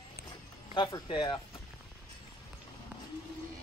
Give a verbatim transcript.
Heifer calf.